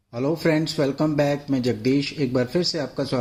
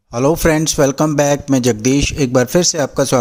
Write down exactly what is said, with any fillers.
Hello friends, welcome back. मैं जगदीश एक बार फिर से आपका स्वागत